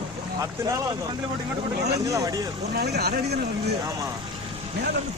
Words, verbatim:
பத்து நாள் ஒரு நாளைக்கு அரை அடி தானே வந்து. ஆமா மேல